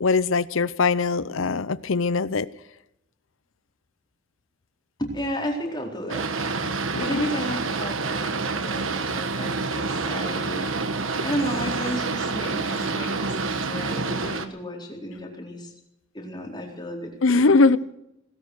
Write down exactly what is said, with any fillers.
what is like your final uh, opinion of it? Yeah, I think I'll do that. If we don't have to talk I don't know, my friends just say it's like this is very difficult to watch it in Japanese. If not, I feel a bit crazy.